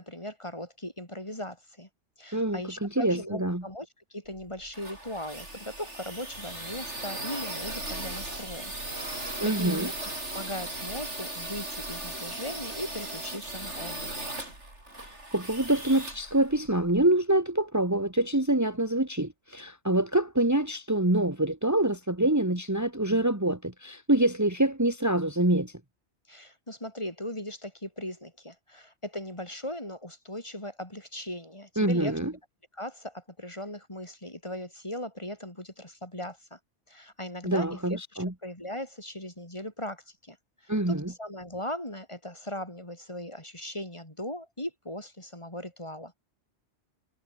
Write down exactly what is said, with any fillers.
например, короткие импровизации. А М, как еще также интересно, могут да. помочь какие-то небольшие ритуалы, подготовка рабочего места или музыка для настроя. Такие Мгм. методы помогают мозгу выйти из напряжения и переключиться на отдых. По поводу автоматического письма, мне нужно это попробовать, очень занятно звучит. А вот как понять, что новый ритуал расслабления начинает уже работать? Ну, если эффект не сразу заметен. Ну смотри, ты увидишь такие признаки. Это небольшое, но устойчивое облегчение. Тебе легче Мгм. отвлекаться от напряженных мыслей, и твое тело при этом будет расслабляться. А иногда Да, эффект хорошо. еще проявляется через неделю практики. Тут Мгм. самое главное– это сравнивать свои ощущения до и после самого ритуала.